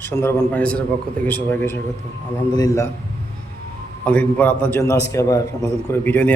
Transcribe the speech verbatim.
সুন্দরবন ফার্নিচারের পক্ষ থেকে সবাইকে স্বাগত। আলহামদুলিল্লাহ, অনেকদিন পর আপনার জন্য আজকে আবার নতুন করে ভিডিও নিয়ে